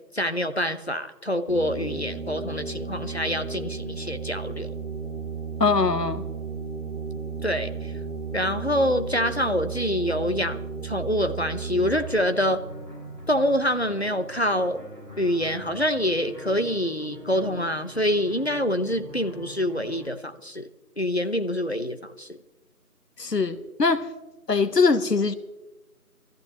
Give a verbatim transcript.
在没有办法透过语言沟通的情况下要进行一些交流。嗯，对，然后加上我自己有养宠物的关系，我就觉得动物它们没有靠语言好像也可以沟通啊，所以应该文字并不是唯一的方式，语言并不是唯一的方式。是，那诶，这个其实